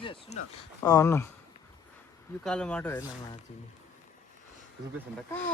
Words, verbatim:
ये सुन अन यो कालो माटो हेर्न मलाई चाहिँ रुपेछ नि त